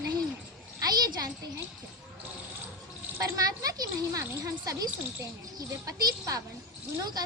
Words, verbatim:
नहीं है। आइए जानते हैं क्यों। परमात्मा की महिमा में हम सभी सुनते हैं कि वे पतित पावन गुणों का